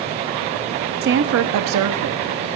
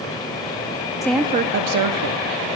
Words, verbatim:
Sanford observed